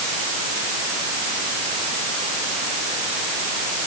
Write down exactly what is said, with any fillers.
(no speech)